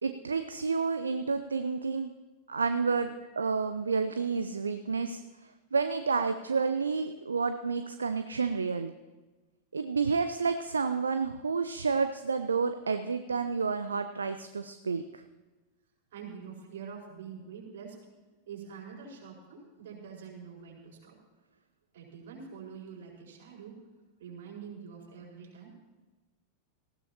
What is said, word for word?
It tricks you into thinking unreality is weakness when it actually what makes connection real. It behaves like someone who shuts the door every time your heart tries to speak. And you know, fear of being replaced is another sharp one that doesn't know when to stop. It even follow you like a shadow, reminding you of every time.